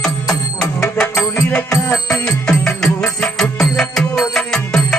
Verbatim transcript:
குளிர காத்து ஊசி குட்டிர போது